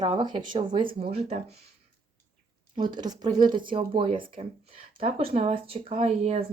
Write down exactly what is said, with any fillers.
справах, якщо ви зможете от розподілити ці обов'язки. Також на вас чекає